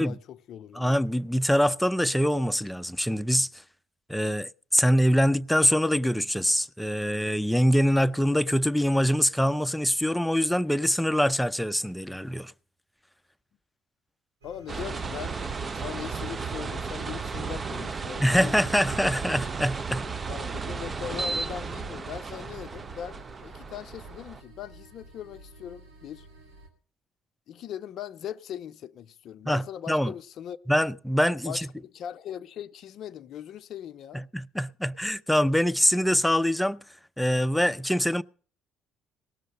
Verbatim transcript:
Vallahi çok iyi olur ya. Ama bir, bir taraftan da şey olması lazım. Şimdi biz e, sen evlendikten sonra da görüşeceğiz. E, yengenin aklında kötü bir imajımız kalmasını istiyorum. O yüzden belli sınırlar çerçevesinde ilerliyor. Valla ne diyeyim ben sana neyi söyleyip söyleyeyim sen gelip sinirlenme beni. Ben sana bak burada detaylar önemli değil. Ben sana ne dedim? Ben iki tane şey söyledim ki ben hizmet görmek istiyorum. Bir. İki dedim ben zevk zengin hissetmek istiyorum. Ben Hah, sana başka bir tamam. sınır, Ben ben başka ikisi bir çerçeve bir şey çizmedim. Gözünü seveyim ya. tamam ben ikisini de sağlayacağım. E, ve kimsenin